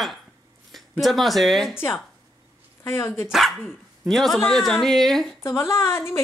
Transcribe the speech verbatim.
你在骂谁？叫，他要一个奖励。你要什么的奖励？怎么啦？你每